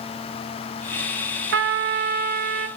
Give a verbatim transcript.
(no speech)